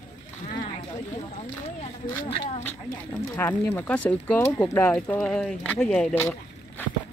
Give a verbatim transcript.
Đông Thạnh nhưng mà có sự cố cuộc đời cô ơi, không có về được.